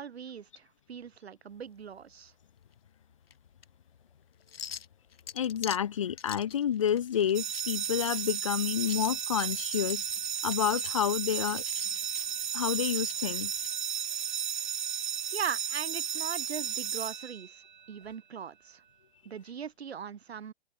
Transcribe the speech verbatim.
waste feels like a big loss. Exactly. I think these days people are becoming more conscious about how they are how they use things. Yeah, and it's not just the groceries, even clothes. The G S T on some